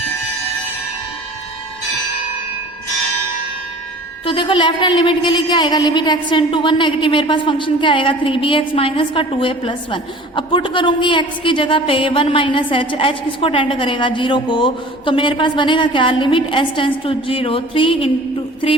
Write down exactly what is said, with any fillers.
तो देखो left hand limit के लिए क्या आएगा, limit x tend to one negative, मेरे पास फंक्शन क्या आएगा थ्री बी एक्स माइनस का टू ए प्लस वन। अब पुट करूंगी एक्स की जगह पे वन माइनस एच, एच किसको टेंड करेगा जीरो को, तो मेरे पास बनेगा क्या limit S tense to zero three into three